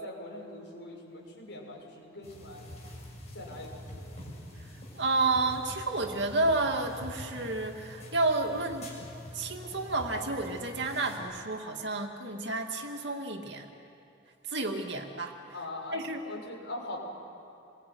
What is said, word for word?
在国内读书有什么区别吗？就是你更喜欢在哪里？嗯，其实我觉得就是要论轻松的话，其实我觉得在加拿大读书好像更加轻松一点，自由一点吧。啊，但是我觉得哦好。